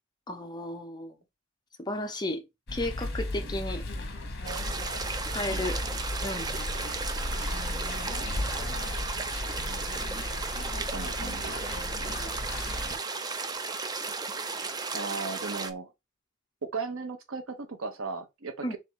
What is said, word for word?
ああ、素晴らしい。計画的に使える。うん。ああ、でも、お金の使い方とかさ、やっぱ、けうん。